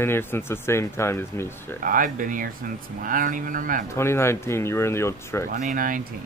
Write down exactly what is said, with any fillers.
Been here since the same time as me, Shrek. I've been here since, well, I don't even remember. twenty nineteen, you were in the old Shrek. twenty nineteen.